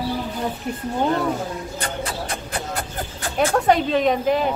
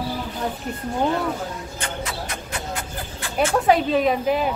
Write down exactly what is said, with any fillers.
Huskies mo. Ito Siberian din.